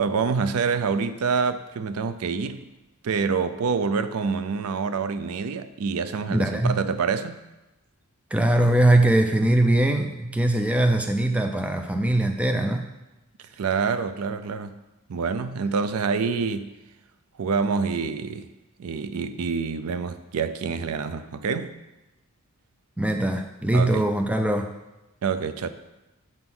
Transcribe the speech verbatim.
Pues vamos a hacer es ahorita que me tengo que ir, pero puedo volver como en una hora, hora y media y hacemos el Dale. desempate, ¿te parece? Claro, viejo, hay que definir bien quién se lleva esa cenita para la familia entera, ¿no? Claro, claro, claro. Bueno, entonces ahí jugamos y, y, y- y vemos ya quién es el ganador, ¿ok? Meta, Ok, listo, Juan Carlos. ok, chao.